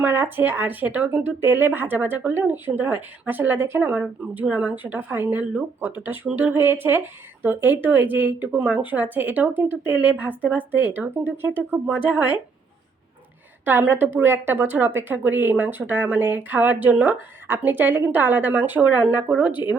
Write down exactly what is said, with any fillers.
আমার আছে, আর সেটাও কিন্তু তেলে ভাজা ভাজা করলে অনেক সুন্দর হয়। মাশাআল্লাহ দেখেন আমার ঝুরা মাংসটা ফাইনাল লুক কতটা সুন্দর হয়েছে। তো এই তো এই যে এইটুকু মাংস আছে, এটাও কিন্তু তেলে ভাজতে ভাজতে এটাও কিন্তু খেতে খুব মজা হয়। তো আমরা তো পুরো একটা বছর অপেক্ষা করি এই মাংসটা মানে খাওয়ার জন্য। আপনি চাইলে কিন্তু আলাদা মাংসও রান্না করেও